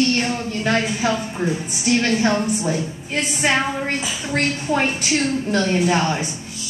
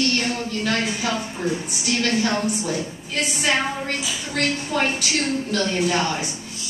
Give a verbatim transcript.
C E O of United Health Group, Stephen Helmsley. His salary, three point two million dollars.